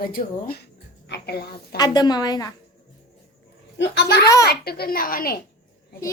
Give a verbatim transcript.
જો అట్లా అర్థం అవైనా నువ్వు అమ్మ పట్టుకుందామనే